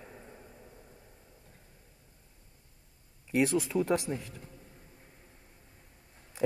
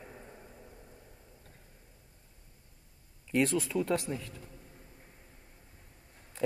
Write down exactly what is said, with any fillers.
Jesus tut das nicht.